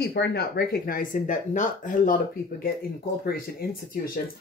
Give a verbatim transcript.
People are not recognizing that not a lot of people get in corporation institutions